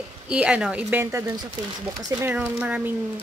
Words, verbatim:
i ano, ibenta dun sa Facebook kasi meron maraming